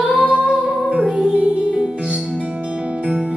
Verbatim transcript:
stories.